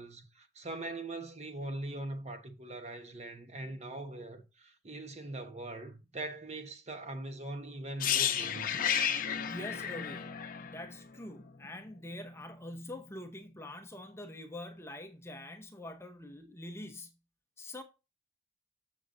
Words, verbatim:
Some animals live only on a particular island and nowhere else in the world. That makes the Amazon even more unique. Yes, Ravi, that's true. And there are also floating plants on the river like giants, water lilies. Some